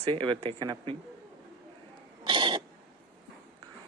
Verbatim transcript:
এবার দেখেন আপনি